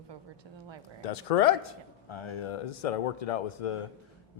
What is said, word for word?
over to the library. That's correct. Yep. I, uh, as I said, I worked it out with the